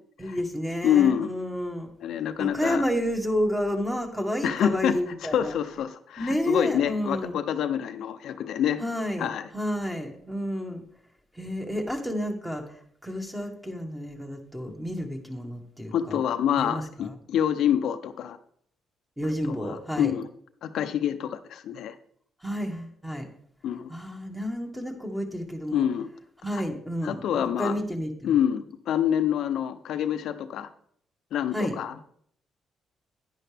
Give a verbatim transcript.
いいですね。うん。あれなかなか。加山雄三がまあ可愛い可愛いみたいな。そうそうそうそう。ね、すごいね、うん、若若侍の役でね。はいはいはい。うん。えー、あとなんか黒澤明の映画だと見るべきものっていうか。あとはまあ用心棒とか。用心棒はい、うん。赤ひげとかですね。はいはい。うん、ああなんとなく覚えてるけども。うんはい、うん、あとはまあ、見てみてうん、晩年のあの影武者とか蘭とか、は